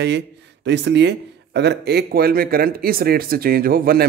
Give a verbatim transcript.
ये, तो इसलिए अगर एक कॉइल में करंट इस रेट से चेंज हो वन